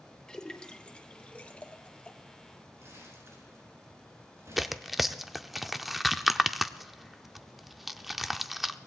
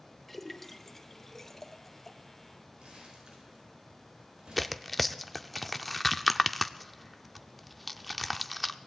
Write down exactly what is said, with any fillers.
(no speech)